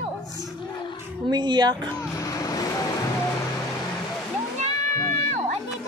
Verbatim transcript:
Umiiyak.